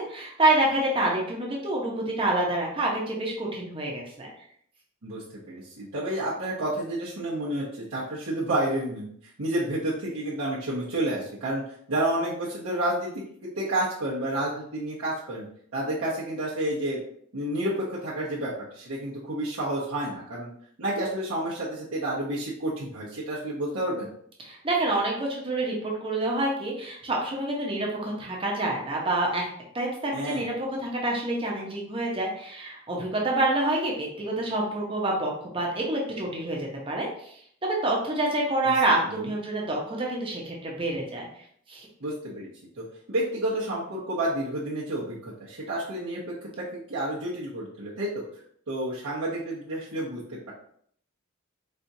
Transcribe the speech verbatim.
তাই দেখা যায় তাদের জন্য কিন্তু অনুভূতিটা আলাদা রাখা আগের চেয়ে বেশ কঠিন হয়ে গেছে। বুঝতে পেরেছি। তবে আপনার কথা যেটা শুনে মনে হচ্ছে চাপটা শুধু বাইরের নয়, নিজের ভেতর থেকে কিন্তু অনেক সময় চলে আসে। কারণ যারা অনেক বছর ধরে রাজনীতিতে কাজ করেন বা রাজনীতি নিয়ে কাজ করেন, তাদের কাছে কিন্তু আসলে এই যে নি নিরপেক্ষ থাকার যে ব্যাপারটা সেটা কিন্তু খুবই সহজ হয় না। কারণ নাকি আসলে সময়ের সাথে, সাথে এটা আরো বেশি কঠিন হয়। সেটা আসলে বলতে পারবেন? দেখেন অনেক বছর ধরে রিপোর্ট করলে হয় কি, সবসময় কিন্তু নিরপেক্ষ থাকা যায় না বা এক একটা টাইমস দেখা যায় হ্যাঁ। নিরপেক্ষ থাকাটা আসলেই চ্যালেঞ্জিং হয়ে যায়। অভিজ্ঞতা বাড়লে হয় কি ব্যক্তিগত সম্পর্ক বা পক্ষপাত এগুলো একটু জটিল হয়ে যেতে পারে। তবে তথ্য যাচাই করা আর আচ্ছা। আত্মনিয়ন্ত্রণের দক্ষতা কিন্তু সেক্ষেত্রে বেড়ে যায়। বুঝতে পেরেছি। তো ব্যক্তিগত সম্পর্ক বা দীর্ঘদিনের যে অভিজ্ঞতা, সেটা আসলে নিরপেক্ষতাকে কি আরো জটিল করে তোলে, তাই তো? তো সাংবাদিকরা যদি আসলে বুঝতে পারে